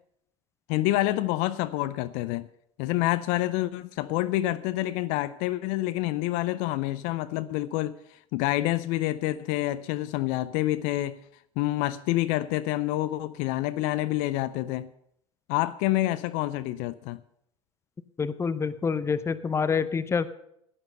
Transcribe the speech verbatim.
हिंदी वाले तो बहुत सपोर्ट करते थे। जैसे मैथ्स वाले तो सपोर्ट भी करते थे लेकिन डांटते भी थे, लेकिन हिंदी वाले तो हमेशा मतलब बिल्कुल गाइडेंस भी देते थे, अच्छे से समझाते भी थे, मस्ती भी करते थे, हम लोगों को खिलाने पिलाने भी ले जाते थे। आपके में ऐसा कौन सा टीचर था? बिल्कुल बिल्कुल, जैसे तुम्हारे टीचर